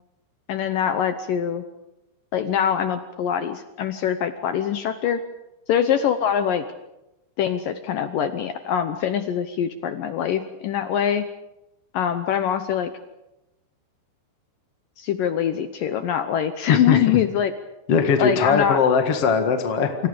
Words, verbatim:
And then that led to, like, now I'm a Pilates, I'm a certified Pilates instructor. So there's just a lot of like things that kind of led me. Um, fitness is a huge part of my life in that way. Um, but I'm also like super lazy too. I'm not like somebody who's like, yeah, because you're like, tired of all the exercise, that's why.